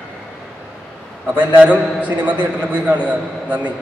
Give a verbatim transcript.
അപ്പോൾ എല്ലാവരും സിനിമ തിയേറ്ററിൽ പോയി കാണുക. നന്ദി.